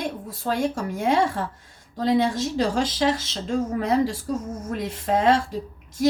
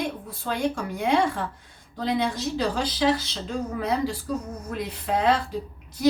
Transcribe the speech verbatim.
vous soyez comme hier, dans l'énergie de recherche de vous-même, de ce que vous voulez faire, de qui